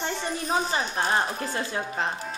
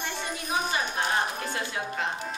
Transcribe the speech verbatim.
最初にのんちゃんからお化粧しよっか。